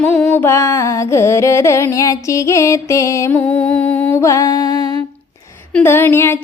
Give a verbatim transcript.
मुभा घर धण्याची घेते मुभा धण्याची